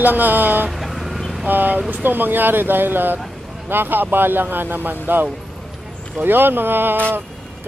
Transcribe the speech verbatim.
lang uh, uh, gustong mangyari dahil uh, nakakaabala nga naman daw. So yon mga